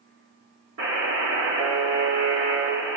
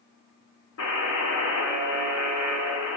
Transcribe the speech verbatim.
(no speech)